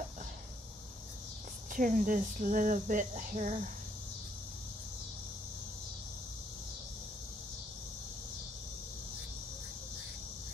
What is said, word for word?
Let's turn this a little bit here.